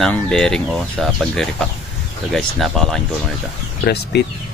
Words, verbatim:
ng bearing o sa pagre-repack. So guys, napakalaking tulong ito. Press fit